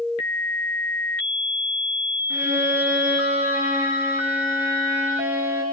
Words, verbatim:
(no speech)